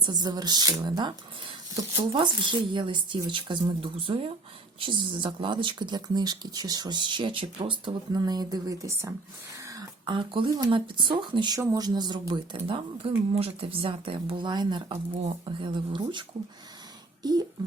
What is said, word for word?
це завершили, да? Тобто у вас вже є листівочка з медузою, чи закладочка для книжки, чи щось ще, чи просто от на неї дивитися. А коли вона підсохне, що можна зробити? Да? Ви можете взяти або лайнер, або гелеву ручку і